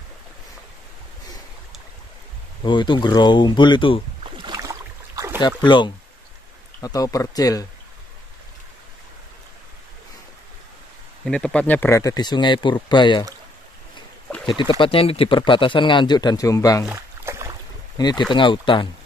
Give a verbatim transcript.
Oh, itu gerombol itu. Ceblong atau percil. Ini tepatnya berada di Sungai Purba ya. Jadi tepatnya ini di perbatasan Nganjuk dan Jombang. Ini di tengah hutan.